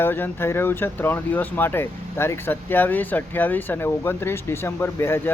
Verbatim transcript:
આયોજન થઈ રહ્યું છે ત્રણ દિવસ માટે તારીખ સત્યાવીસ, અઠ્યાવીસ અને ઓગણત્રીસ ડિસેમ્બર બે હજાર